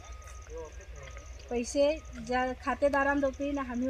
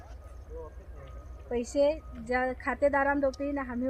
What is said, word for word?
पैसे ज्या खातेदारांदोपीन आम्ही